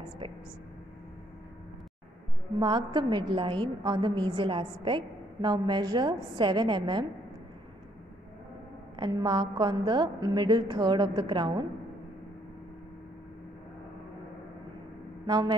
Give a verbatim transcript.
aspects. Mark the midline on the mesial aspect. Now measure seven millimeters and mark on the middle third of the crown. Now